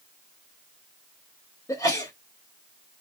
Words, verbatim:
(no speech)